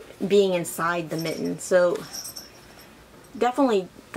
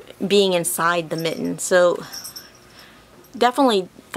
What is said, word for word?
being inside the mitten. So definitely